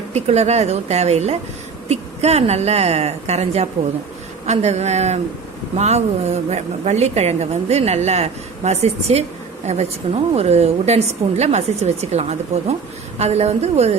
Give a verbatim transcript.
பர்டிகுலராக எதுவும் தேவையில்லை, திக்காக நல்லா கரைஞ்சா போதும். அந்த மாவு வள்ளிக்கிழங்கை வந்து நல்லா மசிச்சு வச்சுக்கணும். ஒரு உடன் ஸ்பூனில் மசிச்சு வச்சுக்கலாம், அது போதும். அதில் வந்து ஒரு